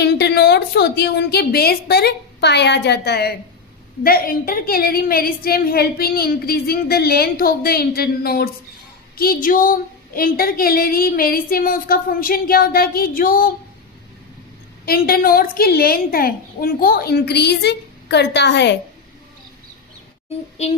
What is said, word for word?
Internodes होती है उनके बेस पर पाया जाता है। The intercalary meristem help in increasing the length of the internodes, कि जो इंटरकैलरी मेरिस्टेम है उसका फंक्शन क्या होता है कि जो इंटरनोड्स की लेंथ है उनको इंक्रीज करता है।